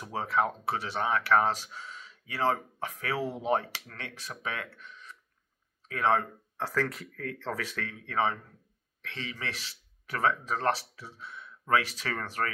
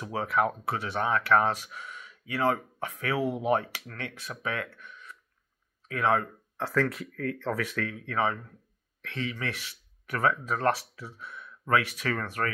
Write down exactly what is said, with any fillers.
to work out good as our cars. You know, I feel like Nick's a bit, you know, I think he, obviously, you know, he missed the, the last the race two and three.